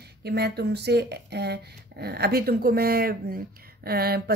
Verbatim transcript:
कि मैं तुमसे अभी तुमको मैं